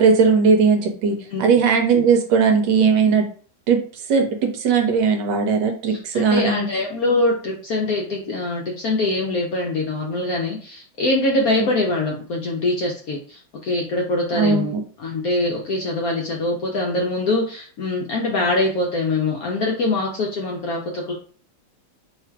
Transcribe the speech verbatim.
Pressure ఉండేది అని చెప్పి, హ్మ్. అది హ్యాండిల్ చేసుకోవడానికి ఏమైనా ట్రిప్స్ టిప్స్ లాంటివి ఏమైనా వాడారా? ట్రిక్స్ అంటే ఆ గాని? టైంలో ట్రిప్స్ అంటే టిక్ ఆహ్, టిప్స్ అంటే ఏం లేవండి నార్మల్‌గానే. ఏంటంటే హ్మ్. భయపడేవాళ్ళం కొంచెం టీచర్స్‌కి. ఓకే. ఇక్కడ కొడతారేమో, అవును. అంటే ఓకే చదవాలి, చదవకపోతే అందరి ముందు హ్మ్, అంటే బ్యాడ్ అయిపోతామేమో, అందరికి మార్క్స్ వచ్చి మనకు రాకపోతే ఒక